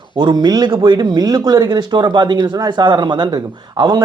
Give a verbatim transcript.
ஒரு மில்லுக்கு போயிட்டு மில்லுக்குள்ளே இருக்கிற ஸ்டோரை பார்த்தீங்கன்னு சொன்னால் அது சாதாரணமாக தான் இருக்கும். அவங்க